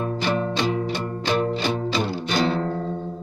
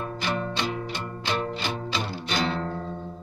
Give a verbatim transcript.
(no speech)